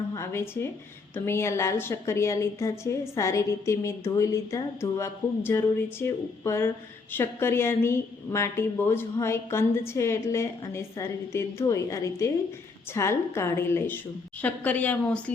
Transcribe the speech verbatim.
આવે છે। તો મેં અહીંયા લાલ શક્કરિયા લીધા છે, સારી રીતે મેં ધોઈ લીધા। ધોવા ખૂબ જરૂરી છે। ઉપર શક્કરિયાની માટી બહુ જ હોય, કંદ છે એટલે, અને સારી રીતે ધોઈ આ રીતે છાલ કાઢી લઈશું। શક્કરિયા મોસ્ટલી